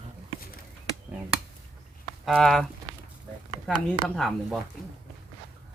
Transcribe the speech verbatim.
Ayan. Ah,ข้างนี้คำถามหนึ่งบ่